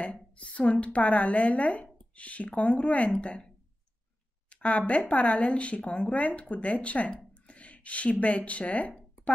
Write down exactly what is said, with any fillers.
sunt paralele și congruente. A B paralel și congruent cu D C și B C